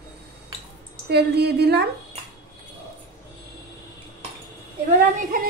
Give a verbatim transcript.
তেল দিয়ে দিলাম। এবার আমি এখানে